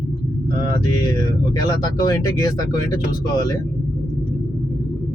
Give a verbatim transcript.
అది ఒకవేళ తక్కువ అంటే గేజ్ తక్కువ అంటే చూసుకోవాలి.